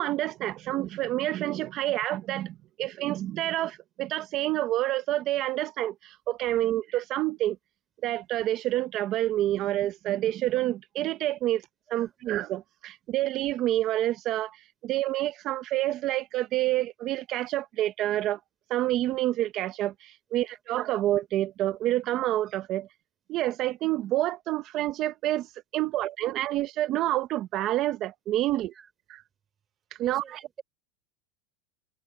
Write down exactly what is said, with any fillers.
understand. Some f- male friendship I have that if instead of without saying a word also they understand. Okay, I'm into something that uh, they shouldn't trouble me or else uh, they shouldn't irritate me. Some things they leave me or else uh, they make some face like uh, they will catch up later. Some evenings we'll catch up. We'll talk about it. Uh, we'll come out of it. Yes, I think both um, friendship is important and you should know how to balance that mainly. Now